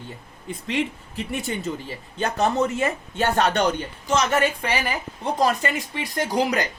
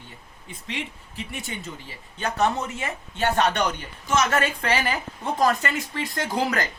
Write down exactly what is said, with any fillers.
Speed कितनी change हो रही है, या कम हो रही है या ज्यादा हो रही है। तो अगर एक फैन है वो कांस्टेंट स्पीड से घूम रहा है